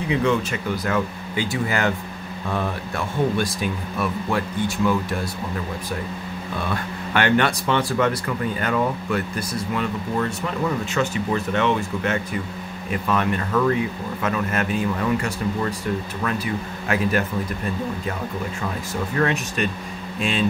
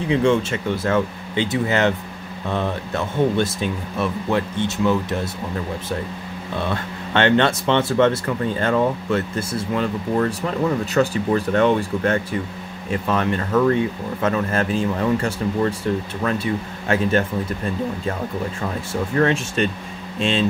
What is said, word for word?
you can go check those out. They do have uh, the whole listing of what each mode does on their website. Uh, I am not sponsored by this company at all, but this is one of the boards, one of the trusty boards that I always go back to if I'm in a hurry or if I don't have any of my own custom boards to, to run to. I can definitely depend on Gallic Electronics. So if you're interested in